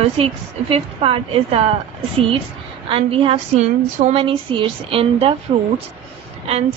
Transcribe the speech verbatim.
Sixth, fifth part is the seeds, and we have seen so many seeds in the fruits, and